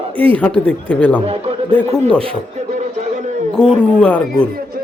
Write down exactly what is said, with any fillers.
এই হাটে দেখতে পেলাম। দেখুন দর্শক, গরু আর গরু।